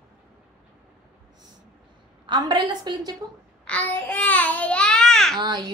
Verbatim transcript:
Umbrella spelling చెప్పు.